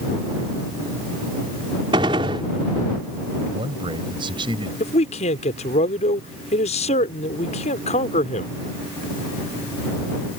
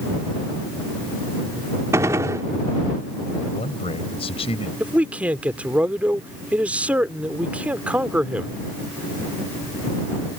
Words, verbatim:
One brave had succeeded. If we can't get to Ruggedo, it is certain that we can't conquer him.